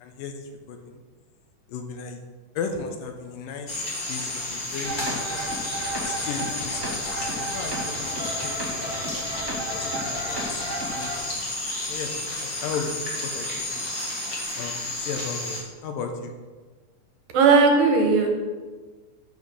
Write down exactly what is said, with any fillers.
and hears this recording, it will be like Earth must have been in nice state of a very still yeah, that would be what I think. Um, say about it. How about you? Well, I agree with you.